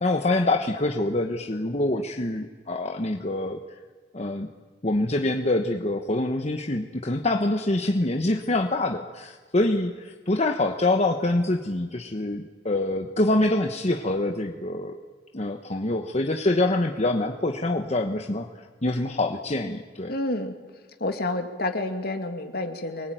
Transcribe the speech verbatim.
但我发现打匹克球的，就是如果我去啊、那个呃我们这边的这个活动中心去，可能大部分都是一些年纪非常大的，所以不太好交到跟自己就是呃各方面都很契合的这个呃朋友，所以在社交上面比较难破圈。我不知道有没有什么你有什么好的建议？对。嗯，我想我大概应该能明白你现在的